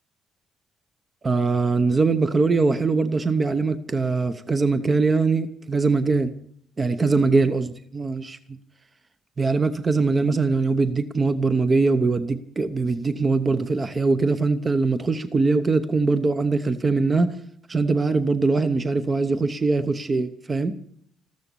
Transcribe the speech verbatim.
آه نظام البكالوريا هو حلو برضه عشان بيعلمك آه في كذا مجال، يعني في كذا مجال، يعني كذا مجال قصدي، مش بيعلمك في كذا مجال. مثلا يعني هو بيديك مواد برمجية، وبيوديك بيديك مواد برضه في الأحياء وكده، فأنت لما تخش كلية وكده تكون برضه عندك خلفية منها، عشان تبقى عارف برضه الواحد مش عارف هو عايز يخش ايه هيخش ايه، فاهم؟